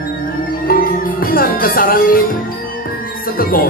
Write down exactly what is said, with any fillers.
Nang kasarangin sa kagong.